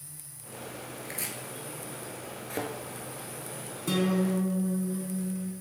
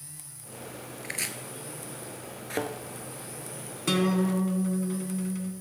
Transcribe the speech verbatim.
(no speech)